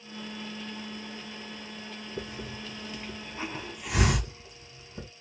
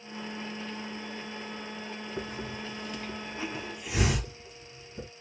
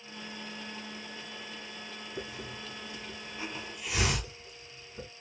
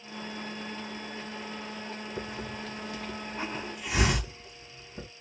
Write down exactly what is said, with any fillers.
(no speech)